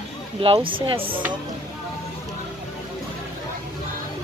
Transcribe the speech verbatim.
Blouses.